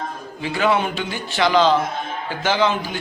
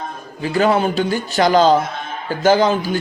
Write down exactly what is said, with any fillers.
విగ్రహం ఉంటుంది, చాలా పెద్దగా ఉంటుంది.